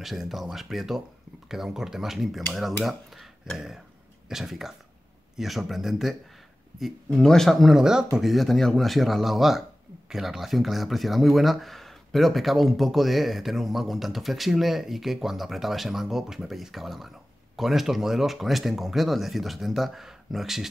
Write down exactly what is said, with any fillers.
ese dentado más prieto, que da un corte más limpio, madera dura, eh, es eficaz. Y es sorprendente. Y no es una novedad, porque yo ya tenía alguna sierra al lado A, que la relación calidad-precio era muy buena, pero pecaba un poco de eh, tener un mango un tanto flexible y que cuando apretaba ese mango, pues me pellizcaba la mano. Con estos modelos, con este en concreto, el de ciento setenta, no existe